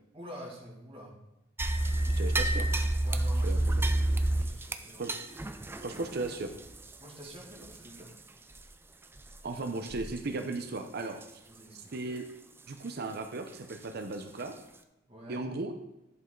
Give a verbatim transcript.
Bruder ist ein Bruder. Widziałeś deskę? Franchement, je te l'assure. Moi, je t'assure. Enfin bon, je t'explique un peu l'histoire. Alors, c'est... Du coup, c'est un rappeur qui s'appelle Fatal Bazooka. Ouais. Et en gros,